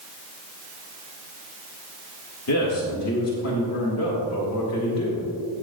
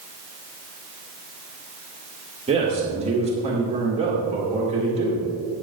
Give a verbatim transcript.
Yes, and he was plenty burned up, but what could he do?